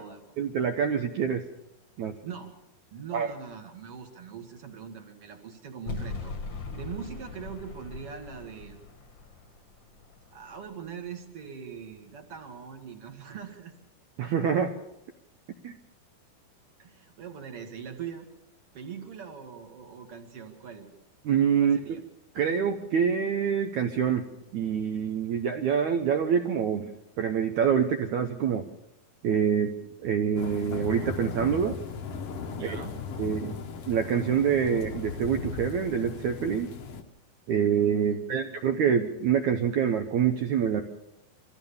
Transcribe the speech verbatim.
Te la cambio si quieres. Más. No, no, no, no, no, no, me gusta, me gusta esa pregunta, me, me la pusiste como un reto. De música creo que pondría la de... Ah, voy a poner este... Data Only nomás. Voy a poner esa. ¿Y la tuya? ¿Película o, o- o canción? ¿Cuál? ¿Cuál Mm, sería? creo que canción. Y ya, ya, ya lo había como premeditado ahorita que estaba así como eh, eh, ahorita pensándolo. Eh, ¿Ya? eh, la canción de, de Stairway to Heaven de Led Zeppelin. eh, yo creo que una canción que me marcó muchísimo en la